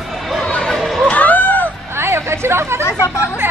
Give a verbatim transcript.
Ai, eu quero tirar uma foto dessa bola.